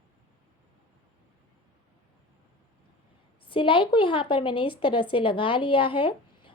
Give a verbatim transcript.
सिलाई को यहाँ पर मैंने इस तरह से लगा लिया है